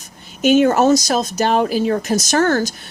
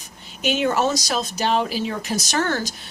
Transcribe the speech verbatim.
in your own self-doubt and your concerns,